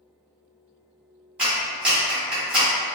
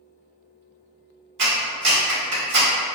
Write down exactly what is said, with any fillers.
(no speech)